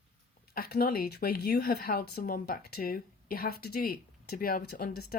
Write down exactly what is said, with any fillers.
Acknowledge where you have held someone back to. You have to do it to be able to understand.